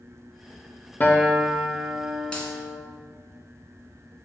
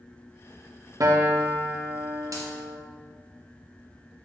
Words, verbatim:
(no speech)